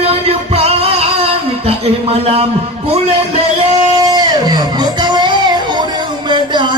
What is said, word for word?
Jepang kae malam kulen daya.